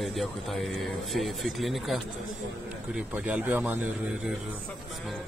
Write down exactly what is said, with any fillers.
Dėkui tai Fi Kliniką, kuri pagelbėjo man ir, ir, ir smagu.